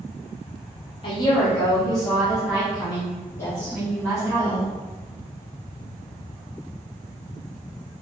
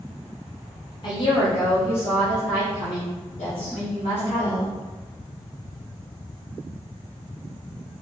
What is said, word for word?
A year ago you saw this night coming. That's when you must have help.